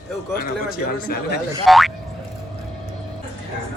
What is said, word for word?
એવું કોસ્ટ લેવા જરૂર નથી.